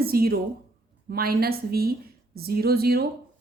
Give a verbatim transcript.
zero minus we zero zero